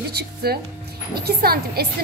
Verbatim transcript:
çıktı. iki santim esneme